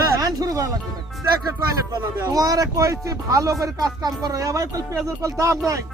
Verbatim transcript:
গান শুরু করা লাগবে, একটা টয়লেট বানাবে। তোমারে কইছি ভালো করে কাজ কাম করো, এবার তো পেঁয়াজের কল দাম নাই।